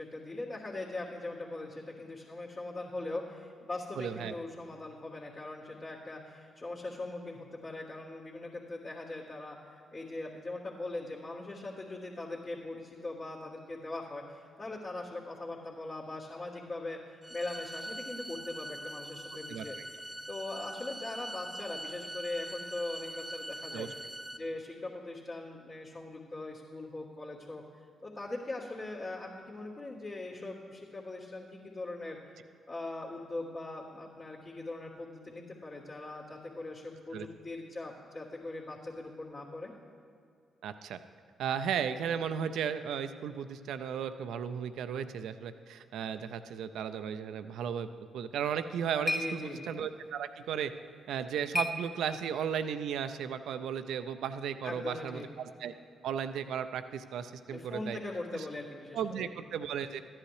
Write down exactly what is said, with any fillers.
এটা দিলে দেখা যায় যে আপনি যেমনটা বলেন সেটা কিন্তু সাময়িক সমাধান হলেও বাস্তবে হলেও হ্যাঁ। কিন্তু সমাধান হবে না। কারণ সেটা একটা সমস্যার সম্মুখীন হতে পারে। কারণ বিভিন্ন ক্ষেত্রে দেখা যায় তারা এই যে আপনি যেমনটা বললেন যে মানুষের সাথে যদি তাদেরকে পরিচিত বা তাদেরকে দেওয়া হয়, তাহলে তারা আসলে কথাবার্তা বলা বা সামাজিকভাবে মেলামেশা সেটা কিন্তু করতে পারবে একটা মানুষের সাথে করতে মিশে। পারবে। তো আসলে যারা বাচ্চারা বিশেষ করে এখন তো অনেক বাচ্চারা দেখা যায় অবশ্যই। যে শিক্ষা প্রতিষ্ঠানে সংযুক্ত স্কুল হোক, কলেজ হোক। তো তাদেরকে আসলে আ আপনি কি মনে করেন যে এইসব শিক্ষা প্রতিষ্ঠান কি, কি ধরনের জি। আ উদ্যোগ বা আপনার কি, কি ধরনের পদ্ধতি নিতে পারে যারা যাতে করে এসব বুঝতে পেরেছি। প্রযুক্তির চাপ যাতে করে বাচ্চাদের উপর না পড়ে? আচ্ছা। আ হ্যাঁ, এখানে মনে হয় যে আ স্কুল প্রতিষ্ঠানেরও একটা ভালো ভূমিকা রয়েছে যে আসলে আ দেখা যাচ্ছে যে তারা যেন এখানে ভালোভাবে প কারণ অনেক কি হয় অনেক জি, স্কুল জি। প্রতিষ্ঠান রয়েছে তারা কি করে আ যে সবগুলো ক্লাসই অনলাইনে নিয়ে আসে বা কয় বলে যে ও বাসা থেকে করো, একদমই বাসার ঠিক। মধ্যে ক্লাস নেয়। অনলাইন থেকে করার প্র্যাকটিস করার সিস্টেম করে ফোন দেয়। থেকে করতে বলে আরকি বিশেষ ফোন করে। দিয়ে করতে বলে যে